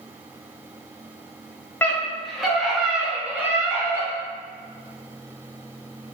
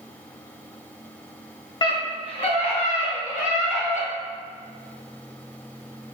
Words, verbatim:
(no speech)